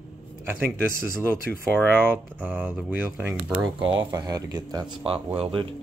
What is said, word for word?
I think this is a little too far out. Uh, the wheel thing broke off. I had to get that spot welded.